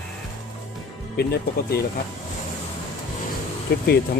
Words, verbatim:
เป็นได้ปกติแล้วครับชุดฟีดทำ